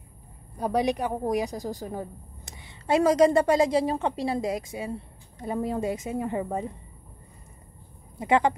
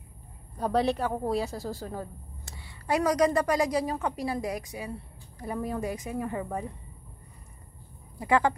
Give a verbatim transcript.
Babalik ako kuya sa susunod. Ay, maganda pala dyan yung kape ng D X N. Alam mo yung D X N, yung herbal. Nagkakape